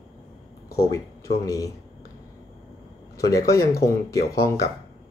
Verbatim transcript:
โควิดช่วงนี้ส่วนใหญ่ก็ยังคงเกี่ยวข้องกับ